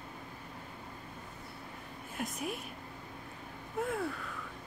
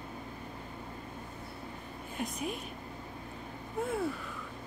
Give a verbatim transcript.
Yeah, see? Woo!